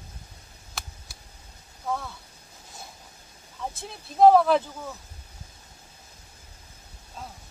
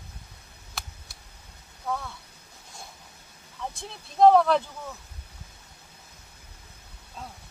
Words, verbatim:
아, 아침에 비가 와가지고